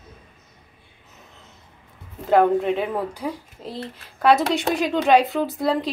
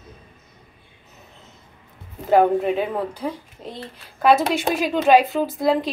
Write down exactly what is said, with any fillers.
Brown রেডের মধ্যে এই কাজু কিশমিশ একটু ড্রাই ফ্রুটস দিলাম।